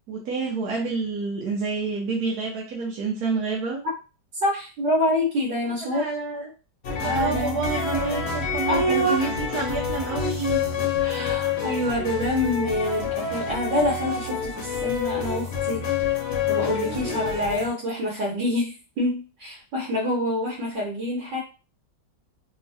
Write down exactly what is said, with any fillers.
وتاه وقابل زي بيبي غابة كده، مش إنسان غابة. صح، برافو عليكي، لا ديناصور. لا لا اه فعلا. بابا انا بقيت كان كان ايوه، نفسي يطلع بيحلم قوي. ايوه، ده ده من الافلام. انا ده دخلت شفته في السينما انا واختي، ومبقولكيش على العياط واحنا خارجين. واحنا جوه واحنا خارجين حاجه.